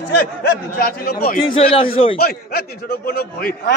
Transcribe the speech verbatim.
তিনশো তিনশো নব্বই